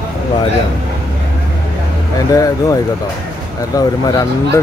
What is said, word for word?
ഭാര്യയാണ്. അതിൻ്റെ ഇത് നോക്കിക്കോട്ടോ, എല്ലാം ഒരുമ രണ്ട്